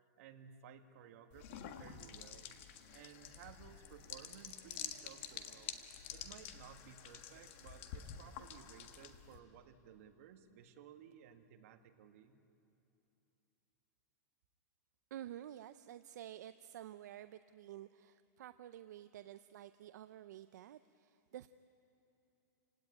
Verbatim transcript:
and fight choreography very well. And Havel's performance really sells the role. It might not be perfect, but it's properly rated for what it delivers visually and thematically. Mm-hmm, yes, I'd say it's somewhere between properly rated and slightly overrated. The